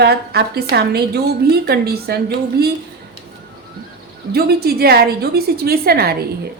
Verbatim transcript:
बात आपके सामने जो भी कंडीशन, जो भी जो भी चीज़ें आ रही, जो भी सिचुएशन आ रही है,